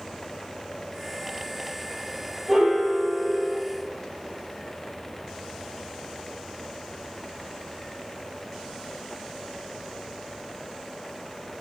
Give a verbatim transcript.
(no speech)